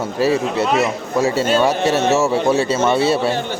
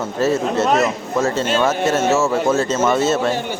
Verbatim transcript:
ત્રેવીસ રૂપિયા થયો. ક્વોલિટીની વાત કરીએ ને જો ભાઈ ક્વોલિટીમાં આવીએ ભાઈ